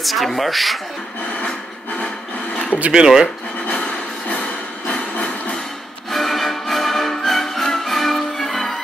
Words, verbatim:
Mars. Komt hij binnen hoor.